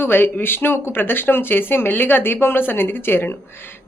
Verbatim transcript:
విష్ణువుకు ప్రదక్షిణం చేసి మెల్లిగా దీపంలో సన్నిధికి చేరెను.